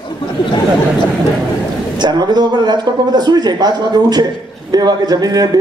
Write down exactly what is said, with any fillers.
ચાર વાગે તો રાજકોટમાં બધા સુઈ જાય, પાંચ વાગે ઉઠે, બે વાગે જમીને